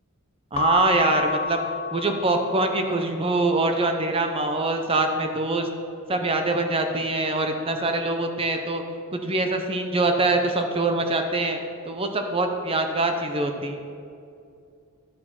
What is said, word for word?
हाँ यार, मतलब वो जो पॉपकॉर्न की खुशबू और जो अंधेरा माहौल, साथ में दोस्त, सब यादें बन जाती हैं। और इतना सारे लोग होते हैं तो कुछ भी ऐसा सीन जो आता है तो सब शोर मचाते हैं, तो वो सब बहुत यादगार चीजें होती हैं।